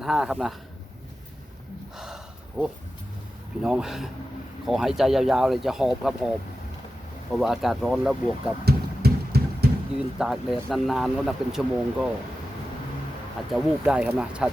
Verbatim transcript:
ห้าครับนะโอ้พี่น้องขอหายใจยาวๆเลยจะหอบครับหอบเพราะว่าอากาศร้อนแล้วบวกกับยืนตากแดดนานๆแล้วนะเป็นชั่วโมงก็อาจจะวูบได้ครับนะ